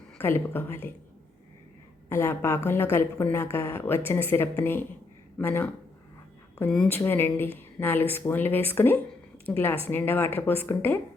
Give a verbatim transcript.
కలుపుకోవాలి. అలా పాకంలో కలుపుకున్నాక వచ్చిన సిరప్ని మనం కొంచెమేనండి నాలుగు స్పూన్లు వేసుకుని గ్లాస్ నిండా వాటర్ పోసుకుంటే